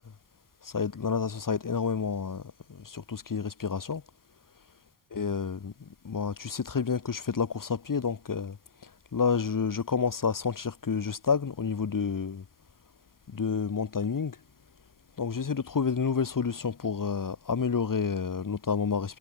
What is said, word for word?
Ça aide, la natation, ça aide énormément euh, sur tout ce qui est respiration. Et euh, moi, tu sais très bien que je fais de la course à pied, donc euh, là, je, je commence à sentir que je stagne au niveau de, de mon timing. Donc j'essaie de trouver de nouvelles solutions pour euh, améliorer euh, notamment ma respiration.